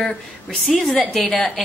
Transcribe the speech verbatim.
receives that data